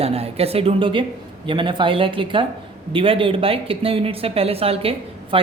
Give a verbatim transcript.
जाना है। कैसे ढूंढोगे? ये मैंने फाइव लाख लिखा, डिवाइडेड बाय कितने यूनिट्स है पहले साल के,